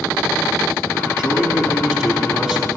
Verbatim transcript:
During the winter months